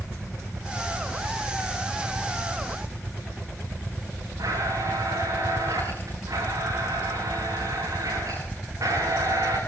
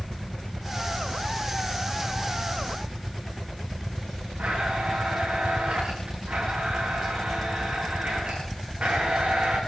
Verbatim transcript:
(no speech)